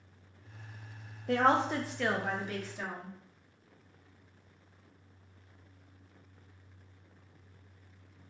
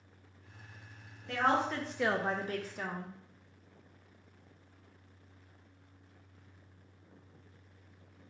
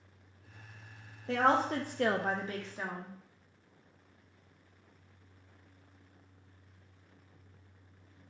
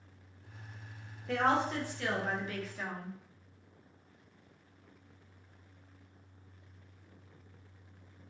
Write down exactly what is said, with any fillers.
They all stood still by the big stone.